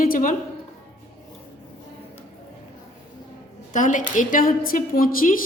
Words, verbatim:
হয়েছে বল? তাহলে এটা হচ্ছে পঁচিশ